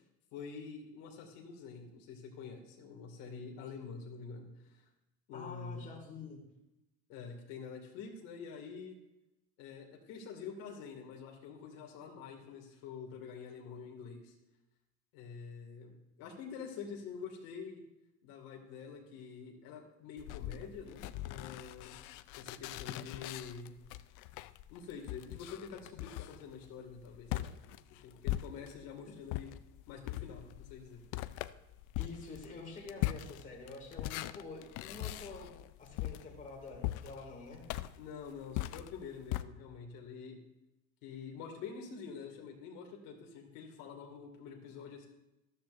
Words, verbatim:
foi Um Assassino Zen, não sei se você conhece, é uma série alemã, se eu não me engano. Ah, Um, já vi. é, que tem na Netflix, né? E aí. É, é porque eles traduziram pra Zen, né? Mas eu acho que é alguma coisa relacionada a mindfulness, se for pra pegar em alemão ou em inglês. É, eu acho bem interessante, assim, eu gostei da vibe dela, que ela é meio comédia, né? É, essa questão de. Não sei dizer, de você tentar descobrir o que está acontecendo na história, né, talvez. Porque ele começa já mostrando ali mais pro final, não sei dizer. Isso, isso, eu cheguei a ver essa série, eu achei ela muito boa. E não foi a segunda temporada dela não, né? Não, não, só foi a primeira mesmo, realmente, ali, que mostra bem no iníciozinho, né, justamente, nem mostra tanto assim, porque ele fala logo no primeiro episódio, assim,